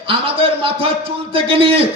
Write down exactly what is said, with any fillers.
আমাদের মাথার চুল থেকে নিয়ে